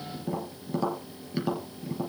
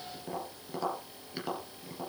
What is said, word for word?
(no speech)